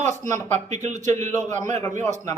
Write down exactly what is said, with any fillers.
వస్తుందంట, పికిల్ చెల్లిలో ఒక అమ్మాయి రమ్య వస్తుందంట.